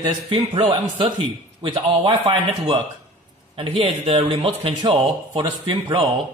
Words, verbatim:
The Stream Pro M thirty with our Wi-Fi network. And here is the remote control for the Stream Pro.